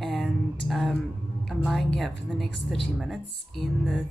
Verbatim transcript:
and um, I'm lying here for the next thirty minutes in the